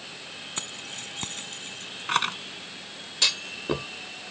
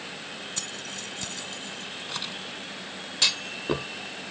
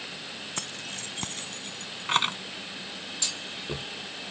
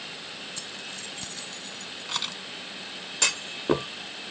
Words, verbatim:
(no speech)